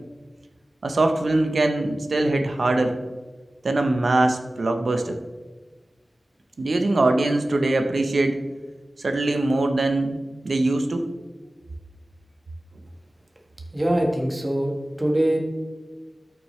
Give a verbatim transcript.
A soft film can still hit harder than a mass blockbuster. Do you think audience today appreciate subtly more than they used to? Yeah, I think so. Today,